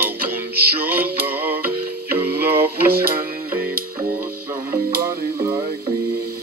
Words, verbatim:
want your love. Your love was handmade for somebody like me.